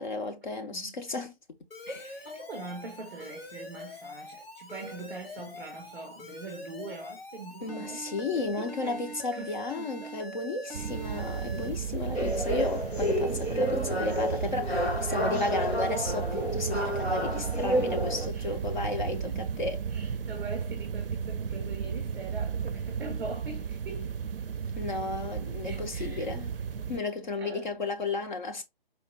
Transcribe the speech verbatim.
Tutte le volte, non sto scherzando. Ma che poi non per forza deve essere malsana, cioè ci puoi anche buttare sopra, non so, delle verdure o altre Ma sì, ma anche una pizza bianca, è buonissima, è buonissima la pizza. Io vado pazza per la pizza con le patate, però stiamo divagando, adesso tu stai cercando di distrarmi da questo gioco, vai, vai, tocca a te. Dopo aversi di quella pizza che ho preso ieri sera, per voi. No, è possibile, a meno che tu non mi dica quella con l'ananas.